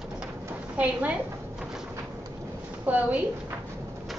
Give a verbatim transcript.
Caitlin, Chloe,